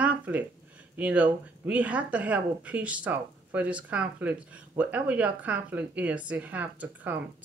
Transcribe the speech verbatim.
conflict. You know, we have to have a peace talk for this conflict. Whatever your conflict is, it have to come